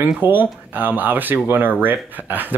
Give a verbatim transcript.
Swimming pool. Um, obviously we're going to rip uh, the